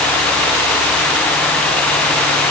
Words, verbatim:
(no speech)